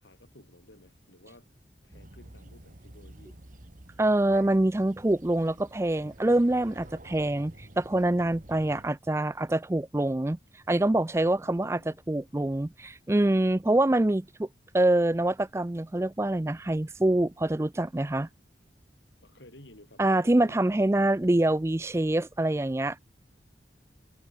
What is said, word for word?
ก็ถูกลงด้วยไหมหรือว่าแพงขึ้นตามรูปแบบเทคโนโลยีเออมันมีทั้งถูกลงแล้วก็แพงเริ่มแรกมันอาจจะแพงแต่พอนานๆไปอ่ะอาจจะอาจจะถูกลงอันนี้ต้องบอกใช้ว่าคำว่าอาจจะถูกลงอืมเพราะว่ามันมีทุเอ่อนวัตกรรมหนึ่งเขาเรียกว่าอะไรนะไฮฟูพอจะรู้จักไหมคะ เคยได้ยินอยู่ครับอ่าที่มันทำให้หน้าเรียว V shape อะไรอย่างเงี้ย